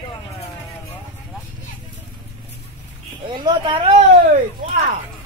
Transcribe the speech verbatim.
Elo taruh. Wah.